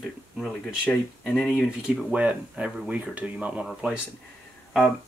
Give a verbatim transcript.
it in really good shape. And then even if you keep it wet every week or two, you might want to replace it. Um,